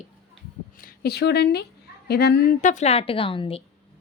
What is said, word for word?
ఇది చూడండి, ఇదంతా ఫ్లాట్గా ఉంది.